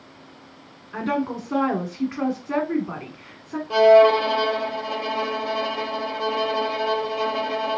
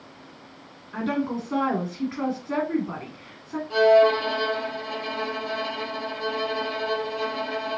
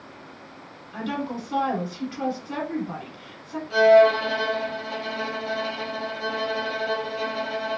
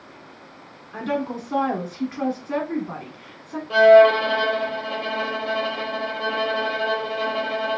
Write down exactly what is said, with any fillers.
And Uncle Silas, he trusts everybody. So